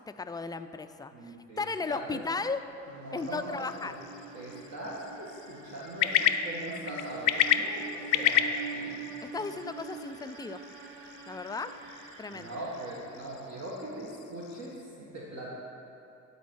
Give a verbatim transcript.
a cargo de la empresa. Estar en el hospital es no trabajar. Estás diciendo cosas sin sentido, la verdad, tremendo. No, no, quiero que me escuches de plano.